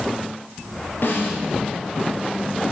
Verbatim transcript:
(no speech)